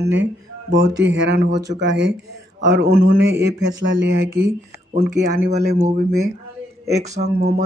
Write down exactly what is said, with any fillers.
ने बहुत ही हैरान हो चुका है और उन्होंने ये फैसला लिया है कि उनकी आने वाले मूवी में एक सॉन्ग मोहम्मद